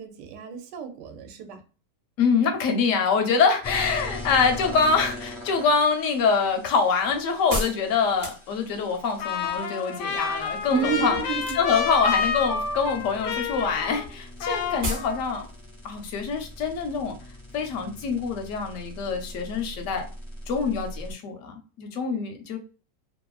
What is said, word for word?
解压的效果的是吧？嗯，那肯定啊，我觉得，呃，就光就光那个考完了之后，我就觉得，我就觉得我放松了，我就觉得我解压了。更何况，更何况我还能跟我跟我朋友出去玩，这感觉好像，哦，学生是真正这种非常禁锢的这样的一个学生时代，终于要结束了，就终于就